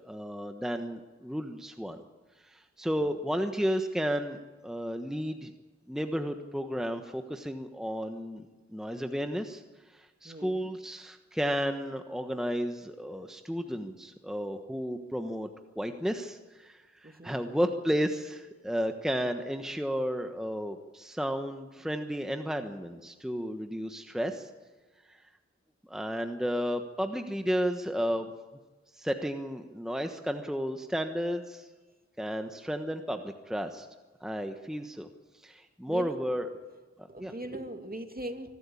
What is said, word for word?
uh, than rules one. So volunteers can uh, lead neighborhood program focusing on noise awareness. Hmm. Schools can organize uh, students uh, who promote quietness. Mm-hmm. Uh, workplace uh, can ensure uh, sound friendly environments to reduce stress, and uh, public leaders uh, setting noise control standards can strengthen public trust. I feel so. You know, Moreover, uh, yeah. you know, we think